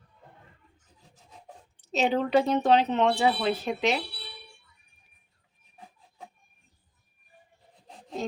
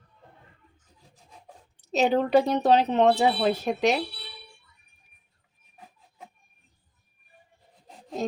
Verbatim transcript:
এই রোলটা কিন্তু অনেক মজা হয় খেতে।